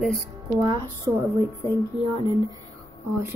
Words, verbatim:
this glass sort of like thing here, and then uh,